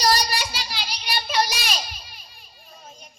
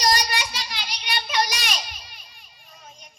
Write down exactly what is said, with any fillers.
दोन वाजता कार्यक्रम ठेवलाय.